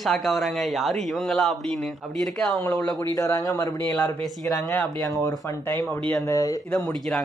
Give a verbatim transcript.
Shock ஆகுறாங்க, யாரு இவங்களா அப்படின்னு. அப்படி இருக்க அவங்கள உள்ள கூட்டிட்டு வராங்க, மறுபடியும் எல்லாரும் பேசிக்கிறாங்க. அப்படி அங்க ஒரு ஃபன் டைம், அப்படி அந்த இதை முடிக்கிறாங்க.